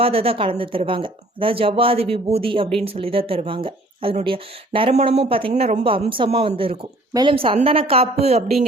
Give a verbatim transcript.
அதை தான் கலந்து தருவாங்க. அதாவது ஜவ்வாது விபூதி அப்படின்னு சொல்லி தான் தருவாங்க. அதனுடைய நறுமணமும் பார்த்திங்கன்னா ரொம்ப அம்சமாக வந்து இருக்கும். மேலும் சந்தன காப்பு அப்படிங்கிற